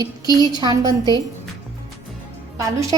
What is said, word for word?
इतकी ही छान बनते बालुशाही।